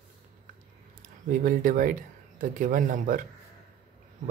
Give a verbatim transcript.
We will divide the given number